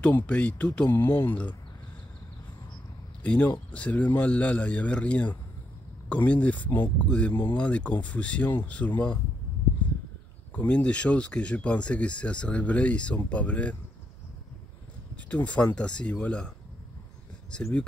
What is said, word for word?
ton pays, tout ton monde. Et non, c'est vraiment là, là, il n'y avait rien. Combien de, de moments de confusion, sûrement. Combien de choses que je pensais que ça serait vrai, ils ne sont pas vrais. C'est une fantaisie, voilà. C'est lui